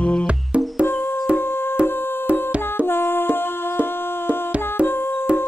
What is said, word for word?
(no speech)